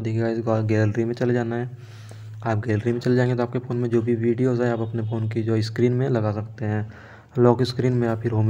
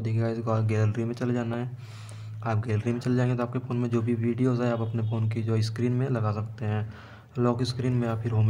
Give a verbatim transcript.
देखिए guys gallery में चले जाना है। आप गैलरी में चले जाएंगे तो आपके फ़ोन में जो भी वीडियोज़ है आप अपने फ़ोन की जो स्क्रीन में लगा सकते हैं। लॉक स्क्रीन में या फिर होम